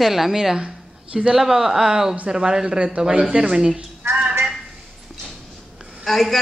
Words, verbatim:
Gisela, mira. Gisela va a observar el reto, va a intervenir. A ver.